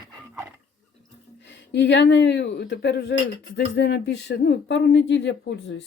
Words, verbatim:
І я нею тепер вже десь більше, ну, пару неділь я пользуюсь.